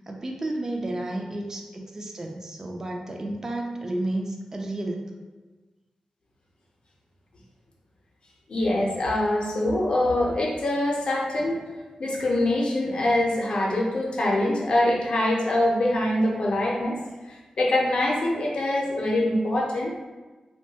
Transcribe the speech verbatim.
Uh, people may deny its existence, so but the impact remains real. Yes, uh, so uh, it's a certain discrimination is harder to challenge. Uh, it hides uh, behind the politeness. Recognizing it is very important.